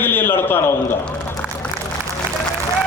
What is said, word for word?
के लिए लड़ता रहूंगा।